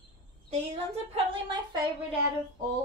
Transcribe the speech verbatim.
These ones are probably my favorite out of all